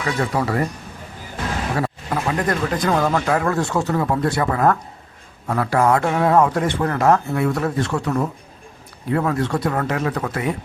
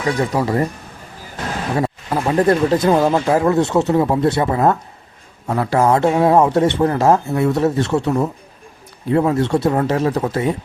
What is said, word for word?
చెప్తూ ఉంటుంది. ఓకేనా, మన బండి అయితే పెట్టొచ్చిన కదా, మన టైర్ కూడా తీసుకొస్తుండే పంప్ చేసి పైన అన్నట్టు ఆటో అవతలేసిపోయినట, ఇంకా యువతలు అయితే తీసుకొస్తుండు. ఇవే మనం తీసుకొచ్చిన రెండు టైర్లు అయితే కొత్తవి.